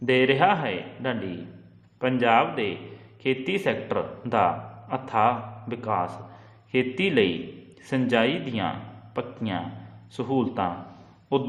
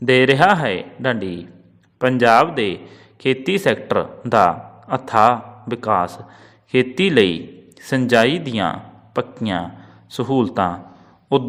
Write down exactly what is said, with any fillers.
ਦੇ ਰਿਹਾ ਹੈ। ਢਾਡੀ ਪੰਜਾਬ ਦੇ ਖੇਤੀ ਸੈਕਟਰ ਦਾ ਅਥਾਹ ਵਿਕਾਸ ਖੇਤੀ ਲਈ ਸਿੰਜਾਈ ਦੀਆਂ ਪੱਕੀਆਂ ਸਹੂਲਤਾਂ